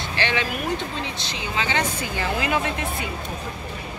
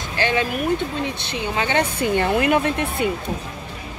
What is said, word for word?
Ela é muito bonitinha, uma gracinha, um real e noventa e cinco centavos.